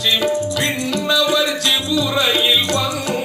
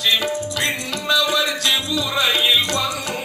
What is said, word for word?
விண்ணவர் ஜிபுரையில் வந்து